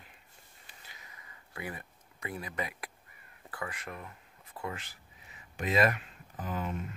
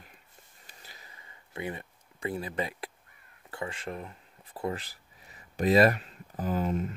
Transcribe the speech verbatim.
Bringing it, bringing it back. Car show, of course. But yeah, um,